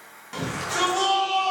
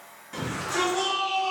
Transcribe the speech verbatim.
(no speech)